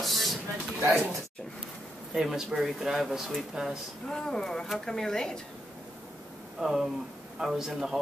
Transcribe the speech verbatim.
Hey, Miss Burry, could I have a sweet pass? Oh, how come you're late? Um, I was in the hall.